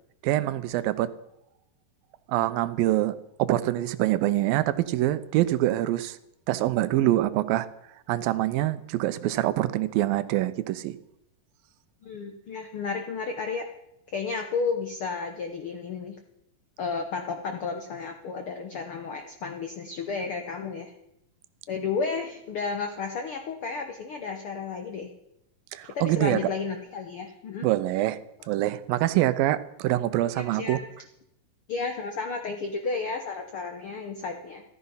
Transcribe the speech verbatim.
dia emang bisa dapat uh, ngambil opportunity sebanyak-banyaknya, tapi juga dia juga harus tes ombak dulu apakah ancamannya juga sebesar opportunity yang ada gitu sih. Hmm, ya menarik-menarik Arya. Kayaknya aku bisa jadiin ini nih uh, patokan kalau misalnya aku ada rencana mau expand bisnis juga ya kayak kamu ya. By the way, udah gak kerasa nih aku kayak abis ini ada acara lagi deh. Kita oh, bisa gitu lanjut ya, lagi nanti kali ya. Mm-hmm. Boleh, boleh. Makasih ya Kak, udah ngobrol sama aku. Iya, sama-sama. Thank you juga ya saran-sarannya, insight-nya.